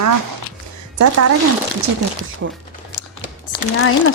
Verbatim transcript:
Аа. За дараагийн жид хэлбэл. Яа энэ